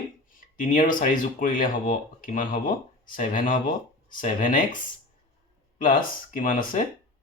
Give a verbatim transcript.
তিনি আৰু চাৰি যোগ কৰিলে হ'ব কিমান হ'ব সাত হ'ব সাত এক্স প্লাস কিমান আছে